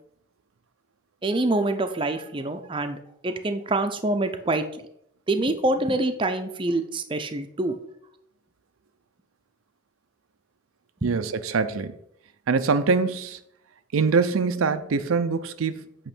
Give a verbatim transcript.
any moment of life, you know, and it can transform it quietly. They make ordinary time feel special too. Yes, exactly. And it's sometimes interesting is that different books give